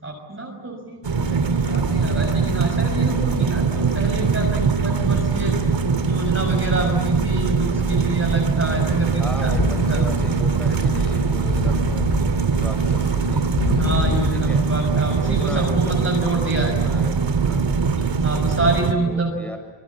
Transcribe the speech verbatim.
अपना तो सीन ध्यान नहीं आ रहा है, लेकिन हाँ शायद ये तो नहीं है। पहले क्या था कि पंचवर्ष के योजना वगैरह होती थी, तो उसके लिए अलग था, ऐसा करके कुछ हाँ, वो था। पंचायत से बहुत सारे चीज़ें योजना विभाग की तरफ से थी। हाँ, योजना ठीक है। विभाग था, उसी को हाँ, सबको मतलब जोड़ दिया है। हाँ, तो सारी जो मतलब